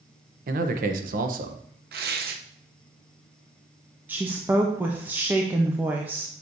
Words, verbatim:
In other cases also. She spoke with shaken voice.